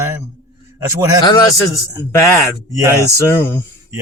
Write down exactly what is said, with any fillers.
That's what happens. Unless it's bad, yeah. I assume.